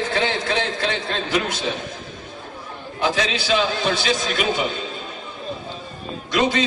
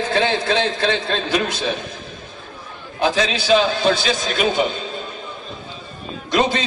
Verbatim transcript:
krejt, krejt, krejt, krejt ndryshe. Atëherë isha për gjithë si grupëm. Grupi